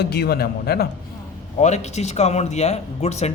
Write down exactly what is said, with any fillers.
given amount है ना, और एक चीज़ का अमाउंट दिया है गुड